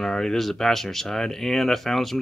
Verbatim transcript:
Alrighty, this is the passenger side, and I found some